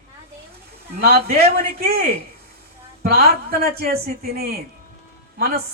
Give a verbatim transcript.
నా దేవునికి ప్రార్థన చేసి తిని. మన